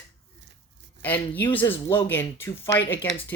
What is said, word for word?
and uses Logan to fight against